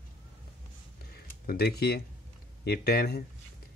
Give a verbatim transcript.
तो देखिए ये टेन है,